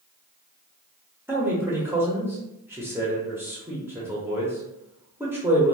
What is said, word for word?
"Tell me, pretty cousins," she said in her sweet, gentle voice, "which way will